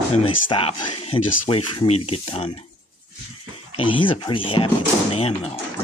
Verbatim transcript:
Then they stop and just wait for me to get done. And he's a pretty happy man, though.